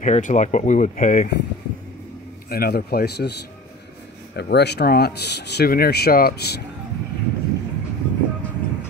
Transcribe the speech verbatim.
compared to like what we would pay in other places, at restaurants, souvenir shops.